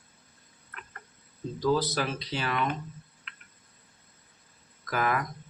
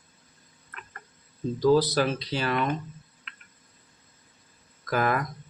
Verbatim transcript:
दो संख्याओं का